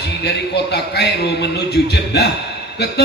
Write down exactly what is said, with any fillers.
dari kota Kairo menuju Jeddah ke